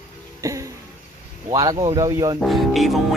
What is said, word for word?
Wow, nó có đâu Yon.